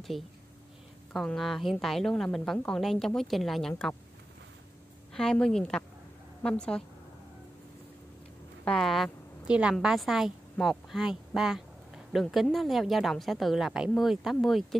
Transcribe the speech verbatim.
chị. Còn à, hiện tại luôn là mình vẫn còn đang trong quá trình là nhận cọc hai mươi nghìn cặp mâm xôi. Và chia làm ba size một, hai, ba. Đường kính nó leo dao động sẽ từ là bảy mươi, tám mươi, chín mươi.